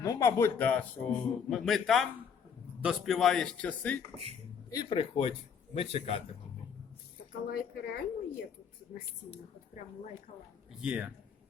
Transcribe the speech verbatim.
Ну, мабуть, да, що ми, ми там, доспіваєш часи і приходь, ми чекатимемо. Така лайка реально є тут на стінах? От прямо лайка-лайка? Є.